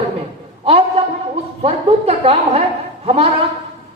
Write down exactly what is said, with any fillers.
में। और जब हम उस स्वर्गदूत का काम है हमारा